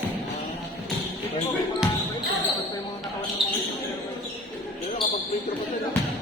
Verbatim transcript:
Pwede. Pwede. Pwede. Pwede. Pwede. Pwede. Pwede. Pwede. Pwede. Pwede.